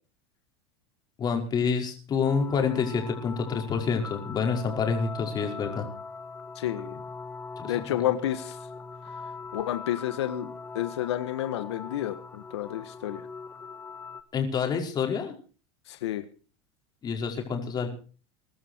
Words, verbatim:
One Piece tuvo un cuarenta y siete punto tres por ciento. Bueno, están parejitos, sí, es verdad. Sí. Sí, De sí, hecho, One Piece, One Piece es el, es el anime más vendido en toda la historia. ¿En toda la historia? Sí. ¿Y eso hace cuánto sale?